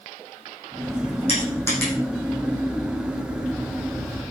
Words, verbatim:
(no speech)